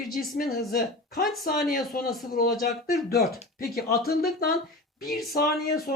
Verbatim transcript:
Bir cismin hızı kaç saniye sonra sıfır olacaktır? dört. Peki atıldıktan bir saniye sonra